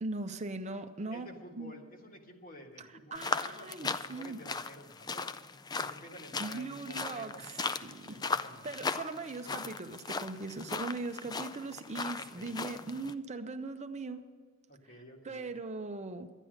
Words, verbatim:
No sé, no, Es de no. fútbol, es un equipo de, de fútbol ¡Ay, americano que juega en sí! delanteros, que se empiezan a entrenar en Blue las Locks, mañanas. sí. Pero solo me vi dos capítulos, te confieso, solo me vi dos capítulos y dije, "Mm, tal vez no es lo mío", Ok, ok. pero